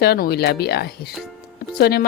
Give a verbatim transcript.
Dann will ich auch.